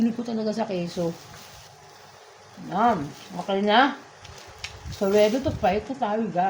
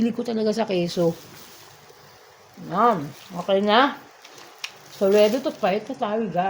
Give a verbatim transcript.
Hindi ko talaga sa keso. Yan. Okay na? So, ready to fight na tayo, guys.